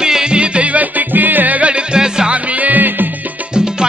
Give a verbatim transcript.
பக்தி நீ தெய்வத்துக்கு ஏகெடுத்த சாமியே